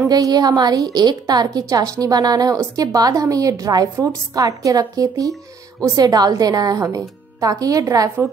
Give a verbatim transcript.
गई है हमारी एक तार की चाशनी बनाना है। उसके बाद हमें ये ड्राई फ्रूट्स काट के रखी थी उसे डाल देना है हमें, ताकि ये ड्राई फ्रूट